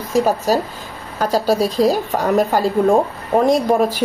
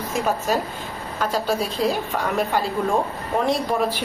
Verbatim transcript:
দেখতে পাচ্ছেন আচারটা দেখে আমের ফালিগুলো অনেক বড় ছিল।